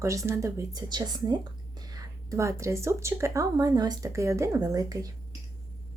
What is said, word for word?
Також знадобиться часник, два-три зубчики, а у мене ось такий один великий.